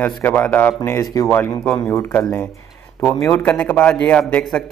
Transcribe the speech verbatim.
उसके बाद आपने इसकी वॉल्यूम को म्यूट कर लें। तो म्यूट करने के बाद ये आप देख सकते